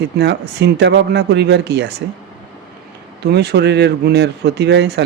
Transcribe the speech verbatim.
চিন্তা ভাবনা করিবার কি আছে? তুমি শরীরের গুণের প্রতিভায়